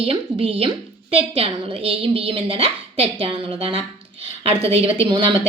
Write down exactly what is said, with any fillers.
എയും ബിയും തെറ്റാണെന്നുള്ളത്. എയും ബിയും എന്താണ്? തെറ്റാണെന്നുള്ളതാണ്. അടുത്തത് ഇരുപത്തി മൂന്നാമത്തെ